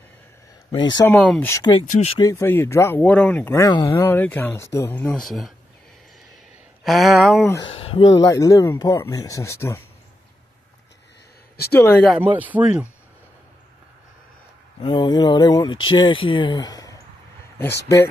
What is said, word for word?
I mean, some of them strict, too strict for you to drop water on the ground and all that kind of stuff, you know, so. I don't really like to live in apartments and stuff. Still ain't got much freedom. You know, you know, they want to check you, inspect